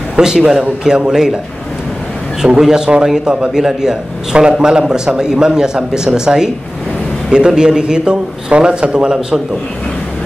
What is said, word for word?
Husiba lahu qiyamul laila. Sungguhnya seorang itu apabila dia sholat malam bersama imamnya sampai selesai, itu dia dihitung sholat satu malam suntuk.